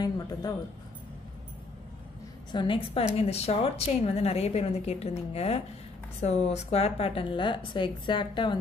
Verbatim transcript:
மட்டும்தான் வரும். So next பாருங்கள், இந்த ஷார்ட் செயின் வந்து நிறைய பேர் வந்து கேட்டிருந்தீங்க. ஸோ ஸ்கொயர் பேட்டர்னில் ஸோ எக்ஸாக்டாக வந்து